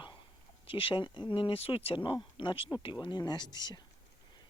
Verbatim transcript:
ті ще не несуться, але почнуть вони нестися.